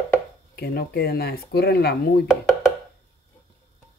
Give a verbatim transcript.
Que no quede nada. Escúrrenla muy bien.